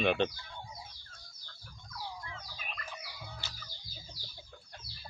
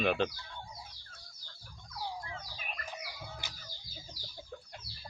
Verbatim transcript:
जातात.